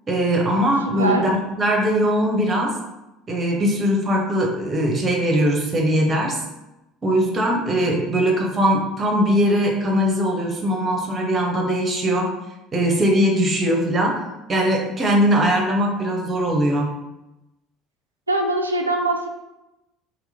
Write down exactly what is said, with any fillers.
Ee, ama böyle derslerde yoğun biraz. Ee, bir sürü farklı e, şey veriyoruz, seviye ders. O yüzden e, böyle kafan tam bir yere kanalize oluyorsun. Ondan sonra bir anda değişiyor. E, seviye düşüyor filan. Yani kendini ayarlamak biraz zor oluyor. Ya bana şeyden